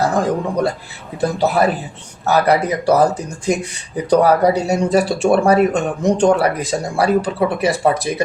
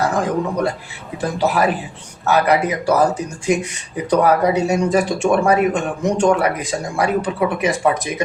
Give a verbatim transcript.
આનો એવું ન બોલે એ તો એમ તો હારી હે આ ગાડી એક તો હાલતી નથી એક તો આ ગાડી લઈને જાય તો ચોર મારી હું ચોર લાગીશ અને મારી ઉપર ખોટો કેસ પાડશે.